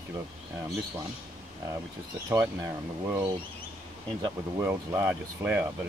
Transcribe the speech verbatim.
Um, this one, uh, which is the Titan arum. The world ends up with the world's largest flower, but